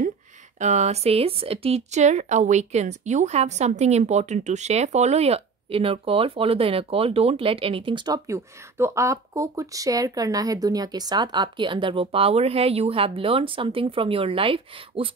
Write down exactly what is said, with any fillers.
uh, says, teacher awakens. You have something important to share. Follow your inner call. Follow the inner call. Don't let anything stop you. तो आपको कुछ share करना है दुनिया के साथ. आपके अंदर वो पावर है. You have learned something from your life. उस